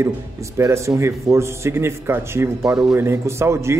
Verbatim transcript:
Espera-se um reforço significativo para o elenco saudita.